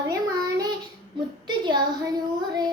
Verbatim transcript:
മുത്തു ജാഹനൂറേ